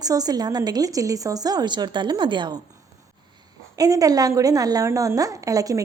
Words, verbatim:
Sauce ഇല്ലാന്നുണ്ടെങ്കിൽ chilli sauce ഒഴിച്ചു കൊടുത്താലും മതിയാവും. എന്നിട്ടെല്ലാം കൂടി നല്ലവണ്ണം ഒന്ന് ഇളക്കി